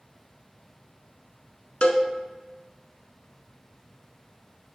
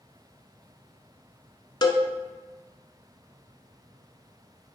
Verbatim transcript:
(no speech)